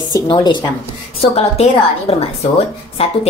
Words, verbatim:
basic knowledge kamu. So kalau Tera ni bermaksud satu